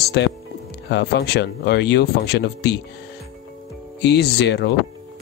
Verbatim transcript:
step uh, function or u function of t is zero